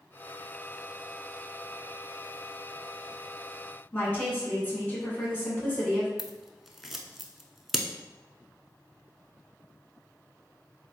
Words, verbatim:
My taste leads me to prefer the simplicity of